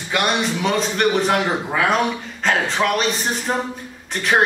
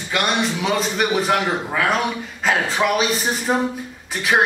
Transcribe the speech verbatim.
Guns, most of it was underground, had a trolley system to carry